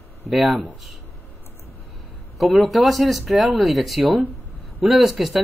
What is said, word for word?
Veamos. Como lo que va a hacer es crear una dirección, una vez que está